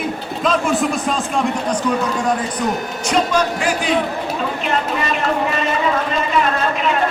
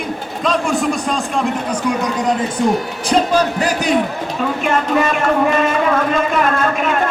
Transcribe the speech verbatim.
Kanpur superstars का अभी तक का स्कोर बरकरार एक सौ छप्पन पैंतीस।